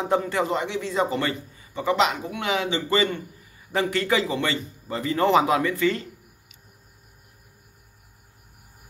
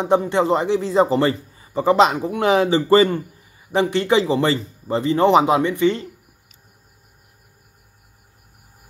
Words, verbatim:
quan tâm theo dõi cái video của mình. Và các bạn cũng đừng quên đăng ký kênh của mình bởi vì nó hoàn toàn miễn phí.